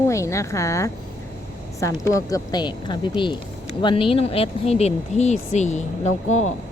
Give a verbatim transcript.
ด้วยนะคะสามตัวเกือบแตกค่ะพี่ๆวันนี้น้องแอดให้เด่นที่สี่แล้วก็